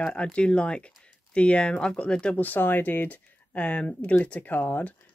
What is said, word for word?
I, I do like the, um, I've got the double-sided um, glitter card.